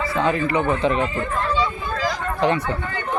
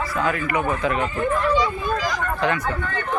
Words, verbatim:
Sir ఇంట్లో పోతారు కాబట్టి అదండి సార్.